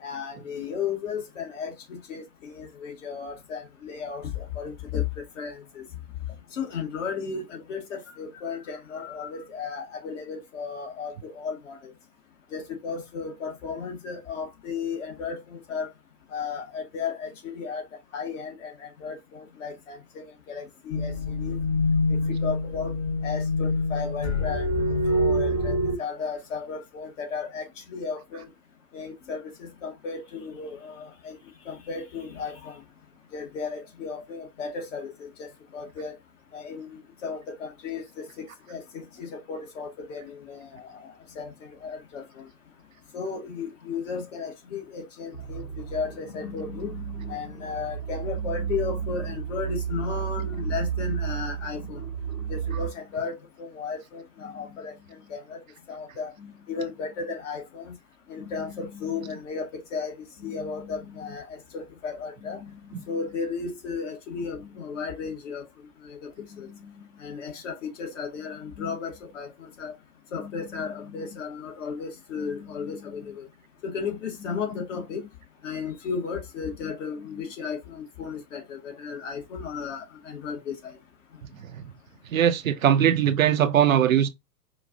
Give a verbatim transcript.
and the users can actually change themes, widgets, and layouts according to their preferences. So Android u- updates are frequent and not always uh, available for all to all models. Just because uh, performance uh, of the Android phones are uh, at- they are actually at the high end, and Android phones like Samsung and Galaxy S series. If we talk about S twenty-five Ultra and twenty-four Ultra, these are the several phones that are actually offering paying services compared to uh, compared to iPhone. They, they are actually offering a better services just because they are uh, in some of the countries the six uh, six G support is also there in uh, Samsung Ultra phone. So u- users can actually uh, change theme features as I told you, and uh, camera quality of uh, Android is not less than uh, iPhone. Just because Android phone, mobile phones now offer excellent cameras with some of the even better than iPhones in terms of zoom and megapixel. We see about the uh, S twenty-five Ultra. So there is uh, actually a, a wide range of megapixels and extra features are there. And drawbacks of iPhones are softwares are updates are not always uh, always available. So can you please sum up the topic uh, in few words uh, that uh, which iPhone phone is better, better iPhone or uh, Android based iPhone? Yes, it completely depends upon our use.